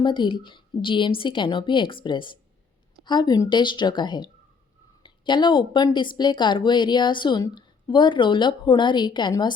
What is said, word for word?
मधील G M C canopy express हा vintage truck आहे. याला ओपन डिस्प्ले कार्गो एरिया असून वर रोलअप होणारी कॅनव्हास